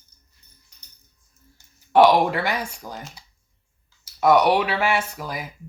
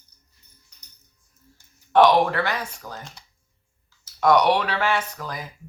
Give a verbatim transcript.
A older masculine. A older masculine